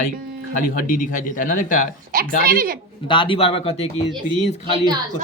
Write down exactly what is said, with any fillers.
खाली हड्डी दिखाई देता है ना, देखता है दादी दादी बार बार कहते हैं कि प्रिंस खाली